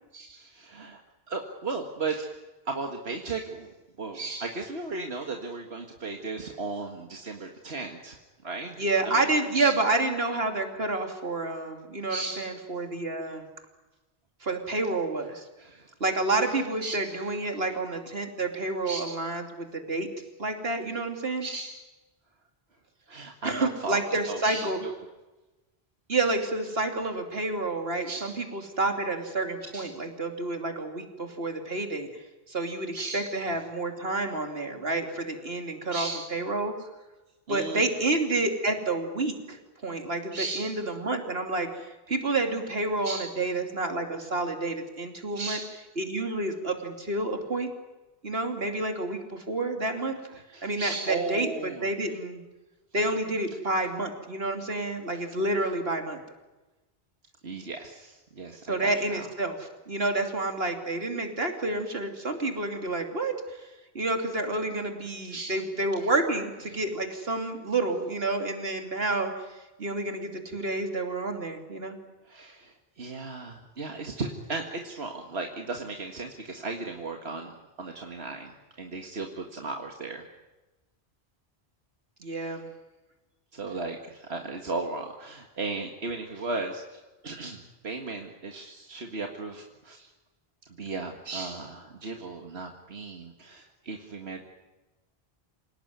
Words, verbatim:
Uh, well, but about the paycheck, w- well, I guess we already know that they were going to pay this on December the tenth, right? Yeah, I I mean, didn't yeah, but I didn't know how their cutoff for um, you know what I'm saying, for the uh for the payroll was. Like a lot of people, if they're doing it like on the tenth, their payroll aligns with the date like that, you know what I'm saying? I'm not Like following. their So, cycle. w- Yeah, like so the cycle of a payroll, right? Some people stop it at a certain point, like they'll do it like a week before the pay date. So you would expect to have more time on there, right? For the end and cutoff of payroll. But they mm, end it at the week point, like at the end of the month. And I'm like, people that do payroll on a day that's not like a solid day that's into a month, it usually is up until a point, you know, maybe like a week before that month. I mean that that date, but oh, they didn't they only did it by month, you know what I'm saying? Like it's literally by month. yes, yes, I So that got you in now. itself, you know, that's why I'm like, they didn't make that clear. I'm sure some people are gonna be like, what? You know, because they're only gonna be they they were working to get like some little, you know, and then now you're only gonna get the two days that were on there, you know? Yeah, yeah, it's just and it's wrong. Like it doesn't make any sense because I didn't work on on the twenty-ninth and they still put some hours there. Yeah. So like uh, it's all wrong. And even if it was, payment it sh- should be approved via uh Jibble, not Bean. If we met